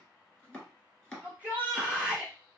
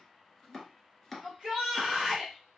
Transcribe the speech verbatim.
Oh, God!